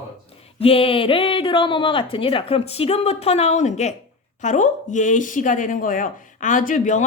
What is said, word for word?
예를 들어 뭐뭐 같은. 얘들아, 그럼 지금부터 나오는 게 바로 예시가 되는 거예요. 아주 명